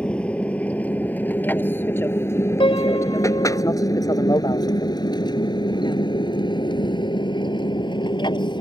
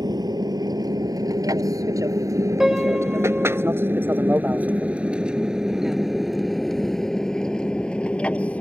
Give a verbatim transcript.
Yeah, just switch off. It's not, it's not a mobile.